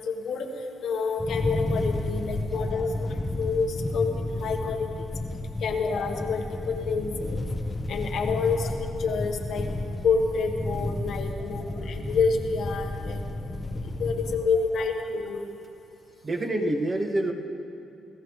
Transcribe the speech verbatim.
So good uh, camera quality like modern smartphones come with high quality split cameras, multiple lenses, and advanced features like portrait mode, night mode, and H D R. Like there is a many night mode. Definitely, there is a